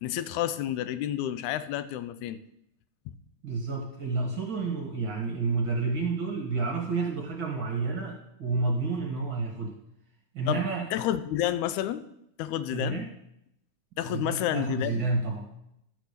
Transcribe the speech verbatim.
نسيت خالص المدربين دول، مش عارف دلوقتي هم فين. بالظبط، اللي اقصده انه يعني المدربين دول بيعرفوا ياخدوا حاجه معينه ومضمون ان هو هياخدها. انما طب تاخد زيدان مثلا، تاخد زيدان تاخد مثلا زيدان زيدان طبعا.